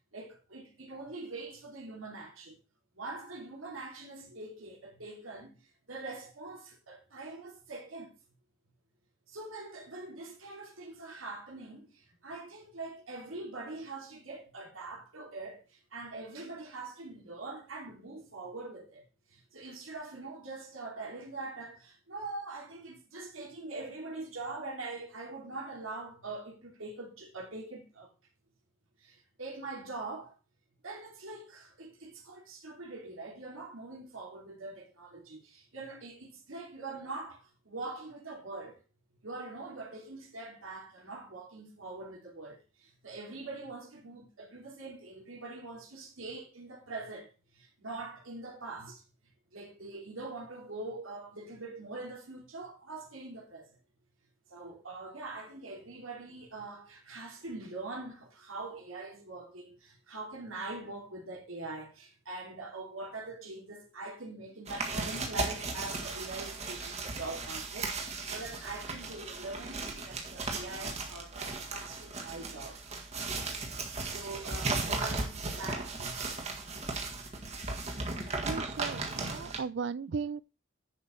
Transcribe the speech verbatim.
Like it, it only waits for the human action. Once the human action is taken, uh, taken the response uh, time is seconds. So when the, when this kind of things are happening, I think like everybody has to get adapt to it, and everybody has to learn and move forward with it. So instead of you know just uh, telling that uh, no, I think it's just taking everybody's job, and I, I would not allow uh, it to take a j- uh, take it uh, take my job, then it's like it, it's called stupidity, right? You're not moving forward with the technology. You're not, it- it's like you are not walking with the world. You are, you know, you are taking a step back. You're not walking forward with the world. So everybody wants to do uh, do the same thing. Everybody wants to stay in the present, not in the past. Like they either want to go a little bit more in the future or stay in the present. So uh, yeah, I think everybody uh, has to learn how A I is working. How can I work with the A I, and uh, what are the changes I can make in my own life as A I is taking the job market, so that I can be learning that the A I uh, can pass to my job. So uh, Yeah, sure. You know, uh, one thing